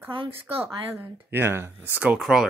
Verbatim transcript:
Kong Skull Island. Yeah, Skull Crawler.